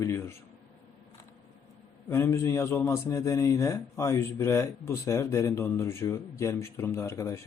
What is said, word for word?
biliyor. Önümüzün yaz olması nedeniyle A yüz bire bu sefer derin dondurucu gelmiş durumda arkadaşlar.